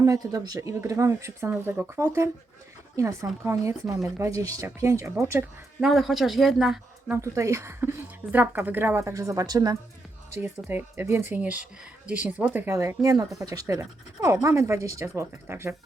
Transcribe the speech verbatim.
Mamy to dobrze i wygrywamy przypisaną do tego kwotę. I na sam koniec mamy dwadzieścia pięć oboczek. No ale chociaż jedna nam tutaj zdrabka wygrała, także zobaczymy, czy jest tutaj więcej niż dziesięć złotych, ale jak nie, no to chociaż tyle. O, mamy dwadzieścia złotych, także